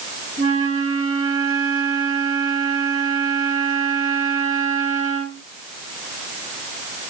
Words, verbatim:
(no speech)